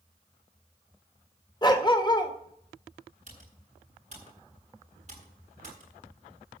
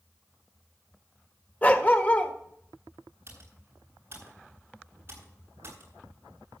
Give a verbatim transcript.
(no speech)